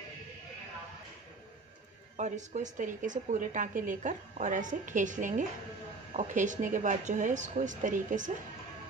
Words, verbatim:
और इसको इस तरीके से पूरे टाँके लेकर और ऐसे खींच लेंगे। और खींचने के बाद जो है इसको इस तरीके से